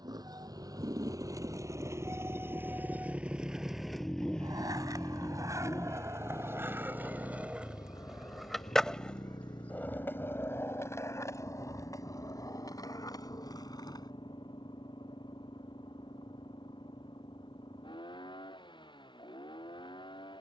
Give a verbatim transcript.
(no speech)